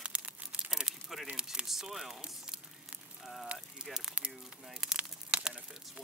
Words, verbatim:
And if you put it into soils, uh, you get a few nice benefits.